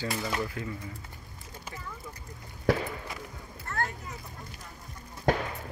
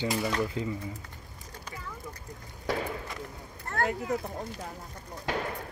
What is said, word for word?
Yan lang ko film. Ay, dito pang onda.